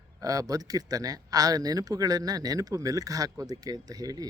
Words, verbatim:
ಬದುಕಿರ್ತಾನೆ. ಆ ನೆನಪುಗಳನ್ನು ನೆನಪು ಮೆಲುಕು ಹಾಕೋದಕ್ಕೆ ಅಂತ ಹೇಳಿ